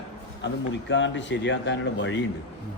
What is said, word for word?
അത് മുറിക്കാണ്ട് ശരിയാക്കാനുള്ള വഴിയുണ്ട്.